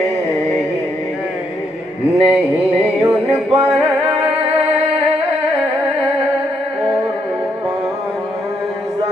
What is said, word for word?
नहीं उन पर